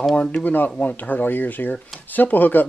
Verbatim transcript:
horn. Do we not want it to hurt our ears here? Simple hookup.